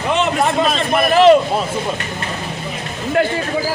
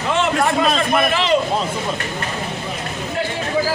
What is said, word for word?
industry